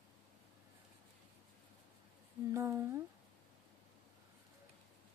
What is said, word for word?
nóng